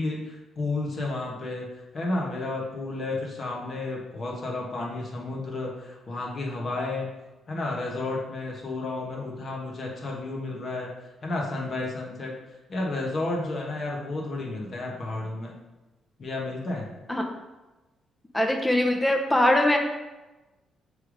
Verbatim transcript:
Pools है वहाँ पे, है ना? मेरा पूल है, फिर सामने बहुत सारा पानी, समुद्र, वहाँ की हवाएं, है ना? रिजॉर्ट में सो रहा हूँ मैं, उठा मुझे अच्छा व्यू मिल रहा है है ना? Sunrise sunset. यार रिजॉर्ट जो है ना यार, वो थोड़ी मिलता है यार पहाड़ों में। या मिलता है? हाँ। अरे क्यों नहीं बोलते, पहाड़ों में